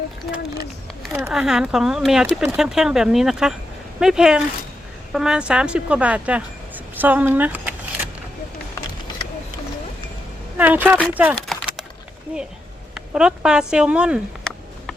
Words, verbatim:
อาหารของแมวที่เป็นแท่งๆแบบนี้นะคะไม่แพงประมาณสามสิบกว่าบาทจ้ะซองหนึ่งนะนางชอบนี่จ้ะนี่รสปลาแซลมอน